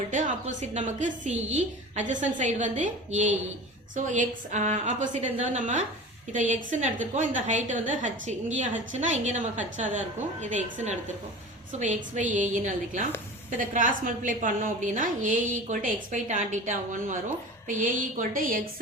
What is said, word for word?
Opposite நமக்கு CE, adjacent side வந்து AE. So X opposite இருந்தால் நம்ம இதை எக்ஸ்ன்னு எடுத்திருக்கோம். இந்த ஹைட் வந்து ஹச், இங்கேயும் ஹச்னா இங்கே நம்ம ஹச்சாக தான் இருக்கும். இதை எக்ஸ்ன்னு எடுத்திருக்கோம். ஸோ இப்போ எக்ஸ் பை ஏஇன்னு எழுதிக்கலாம். இப்போ இதை கிராஸ் மல்டிப்ளை பண்ணோம் அப்படின்னா AE equal to X by Don theta one வரும். இப்போ ஏஇ ஈக்குவல் டு எக்ஸ்